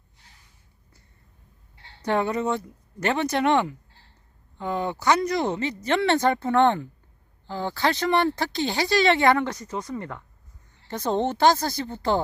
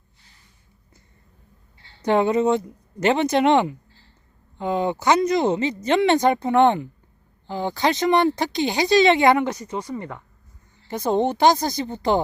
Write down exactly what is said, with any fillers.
자, 그리고 네 번째는 어, 관주 및 옆면 살포는 어, 칼슘은 특히 해질녘에 하는 것이 좋습니다. 그래서 오후 다섯 시부터